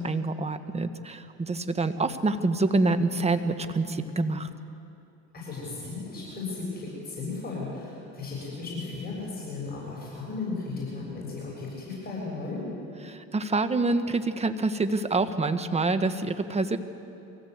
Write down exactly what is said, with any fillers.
eingeordnet. Und das wird dann oft nach dem sogenannten Sandwich-Prinzip gemacht. Erfahrenen Kritikern passiert es auch manchmal, dass sie ihre persönliche